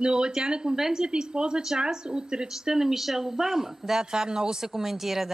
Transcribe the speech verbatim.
Но тя на конвенцията използва част от речта на Мишел Обама. Да, това много се коментира. Да.